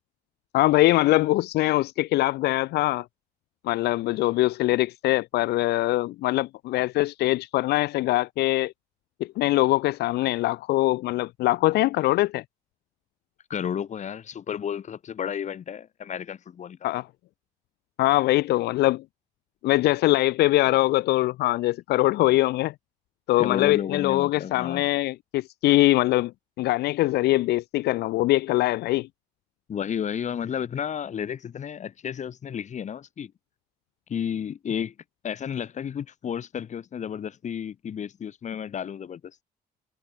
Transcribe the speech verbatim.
हाँ भाई, मतलब उसने उसके खिलाफ गाया था। मतलब जो भी उसके लिरिक्स थे, पर अ, मतलब वैसे स्टेज पर ना ऐसे गा के इतने लोगों के सामने, लाखों, मतलब लाखों थे या करोड़े थे। करोड़ों को यार, सुपर बोल तो सबसे बड़ा इवेंट है अमेरिकन फुटबॉल का। हाँ हाँ, वही तो मतलब मैं जैसे लाइव पे भी आ रहा होगा तो हाँ, जैसे करोड़ हो ही होंगे। तो मतलब करोड़ों इतने लोगों ने, लोगों के मतलब हाँ। सामने किसकी मतलब गाने के जरिए बेइज्जती करना, वो भी एक कला है भाई। वही वही, और मतलब इतना लिरिक्स इतने अच्छे से उसने लिखी है ना उसकी, कि एक ऐसा नहीं लगता कि कुछ फोर्स करके उसने जबरदस्ती की बेइज्जती उसमें मैं डालूं जबरदस्ती।